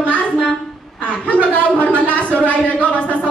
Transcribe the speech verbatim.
समाजमा हाम्रो गाउँघरमा लासहरू आइरहेको अवस्था छ।